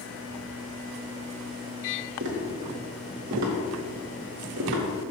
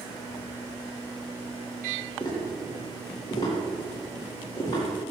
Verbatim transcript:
(no speech)